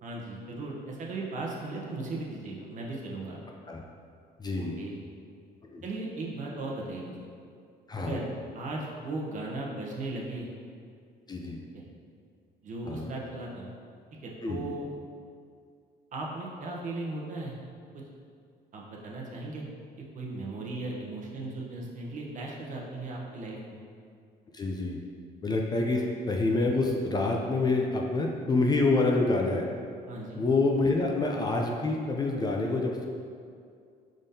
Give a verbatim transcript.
हाँ जी, ज़रूर। ऐसा कभी पास मिले तो मुझे भी दीजिएगा, मैं भी चलूँगा। पक्का। जी। ओके, हुँ। चलिए एक बात और बताइए मुझे, हाँ। अगर आज वो गाना बजने लगे, जी, जी। ठीक है, जो उस हाँ। रात चला था, ठीक है, हुँ, हुँ। तो आप में क्या फ़ीलिंग होता है? कुछ आप बताना चाहेंगे कि कोई मेमोरी या इमोशन जो इंस्टेंटली फ्लैश हो जाती है आपकी लाइफ़ में? जी, जी। मुझे लगता है कि सही में उस रात में मुझे अपना तुम ही हो वाला जो गाना है, हाँ जी, वो मुझे ना मैं आज भी कभी उस गाने को जब